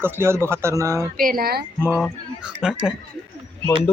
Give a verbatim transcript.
कसली आहेत बघ खतरनाक मग बंदूक